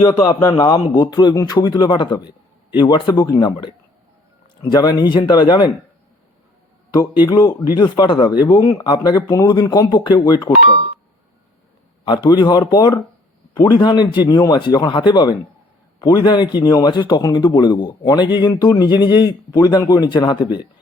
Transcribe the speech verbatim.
তো আপনার নাম, গোত্র এবং ছবি তুলে পাঠাতে হবে এই হোয়াটসঅ্যাপ বুকিং নাম্বারে। যারা নিয়েছেন তারা জানেন, তো এগুলো ডিটেলস পাঠাতে হবে এবং আপনাকে পনেরো দিন কমপক্ষে ওয়েট করতে হবে। আর তৈরি হওয়ার পর পরিধানের যে নিয়ম আছে, যখন হাতে পাবেন পরিধানের কী নিয়ম আছে তখন কিন্তু বলে দেবো। অনেকেই কিন্তু নিজে নিজেই পরিধান করে নিচ্ছেন হাতে পেয়ে,